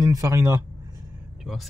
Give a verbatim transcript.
une farina, tu vois.